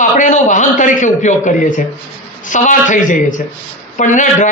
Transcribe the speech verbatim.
આપણે એનો વાહન તરીકે ઉપયોગ કરીએ છીએ, સવાર થઈ જઈએ છીએ, પણ એના